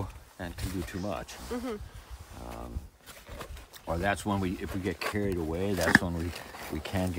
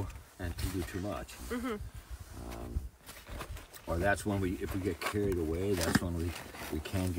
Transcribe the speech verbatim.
and can do too much. Mm-hmm. um, or that's when we, if we get carried away, that's when we, we can